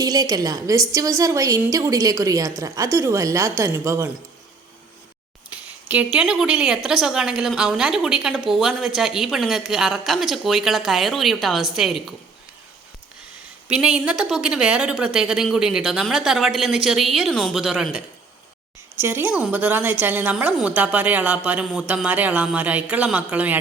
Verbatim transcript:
ിലേക്കല്ല west Bazar വഴി എൻ്റെ കുടിയിലേക്കൊരു യാത്ര, അതൊരു വല്ലാത്ത അനുഭവമാണ്. കെട്ടിയോൻ്റെ കുടിയിൽ എത്ര സുഖമാണെങ്കിലും അവനാൻ്റെ കുടി കണ്ട് പോവാന്ന് വെച്ചാൽ ഈ പെണ്ണുങ്ങൾക്ക് അറക്കാൻ വെച്ച കോഴിക്കളെ കയറൂരിയിട്ട അവസ്ഥയായിരിക്കും. പിന്നെ ഇന്നത്തെ പോക്കിന് വേറൊരു പ്രത്യേകതയും കൂടി ഉണ്ട് കേട്ടോ. നമ്മളെ തറവാട്ടിൽ നിന്ന് ചെറിയൊരു നോമ്പുതുറയുണ്ട്. ചെറിയ നോമ്പുതുറ എന്ന് വെച്ചാൽ നമ്മളെ മൂത്താപ്പാരെ അളാപ്പാരും മൂത്തന്മാരെ അളാമാരും അയക്കുള്ള മക്കളും